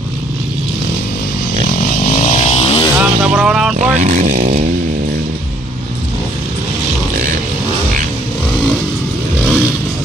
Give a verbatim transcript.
Ang sa brown board.